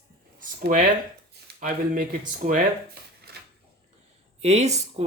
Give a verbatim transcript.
square. I will make it square. A square